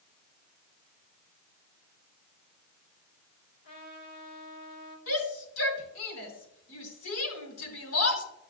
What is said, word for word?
Mister Penis, you seem to be lost.